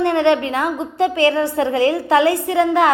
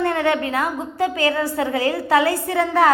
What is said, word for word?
என்னது அப்படின்னா குப்த பேரரசர்களில் தலை சிறந்த